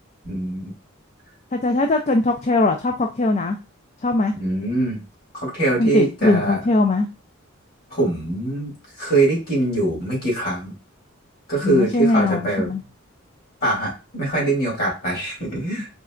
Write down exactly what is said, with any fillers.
อืมถ้าจะถ้าจะกินค็อกเทลเหรอชอบค็อกเทลนะชอบไหมอืมค็อกเทลที่จะดื่มค็อกเทลไหมผมเคยได้กินอยู่ไม่กี่ครั้งก็คือที่เขาจะไปป่าฮะไม่ค่อยได้มีโอกาสไป